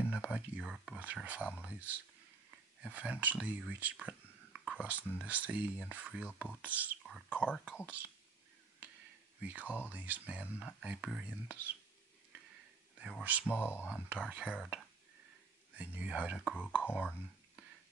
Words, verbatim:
about Europe with their families, eventually reached Britain, crossing the sea in frail boats or coracles. We call these men Iberians. They were small and dark-haired. They knew how to grow corn,